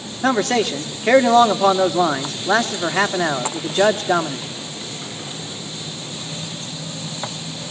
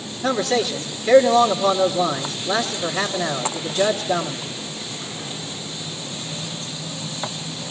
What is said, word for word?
Conversation, carried along upon those lines, lasted for half an hour, with the judge dominating.